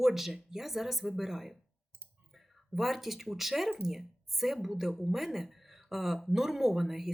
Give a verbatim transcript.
Отже, я зараз вибираю. Вартість у червні – це буде у мене нормована гістограма.